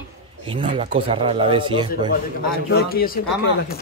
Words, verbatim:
Y no la cosa rara la vez si es, pues. Ah, yo, es que yo siento que la gente